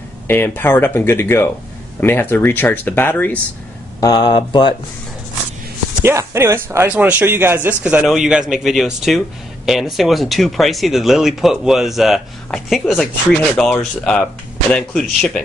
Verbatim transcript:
and powered up and good to go. I may have to recharge the batteries, uh, but yeah, anyways, I just want to show you guys this because I know you guys make videos too, and this thing wasn't too pricey. The Lilliput was, uh, I think it was like three hundred dollars, uh, and that included shipping.